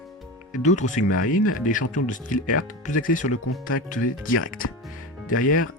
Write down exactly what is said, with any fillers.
D'autres Sigmarines, des champions de style Earth, plus axés sur le contact direct. Derrière,